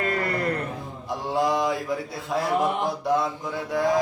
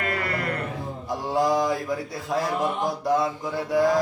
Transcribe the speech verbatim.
আল্লাহ এই বাড়িতে খায়ের বরকত দান করে দেয়।